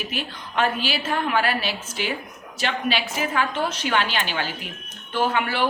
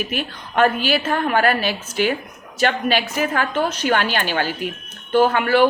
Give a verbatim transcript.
थी और ये था हमारा नेक्स्ट डे। जब नेक्स्ट डे था तो शिवानी आने वाली थी, तो हम लोग